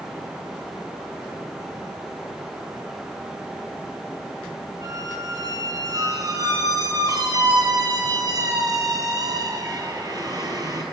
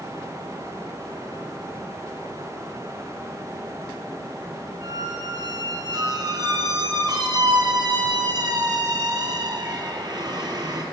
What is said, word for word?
(no speech)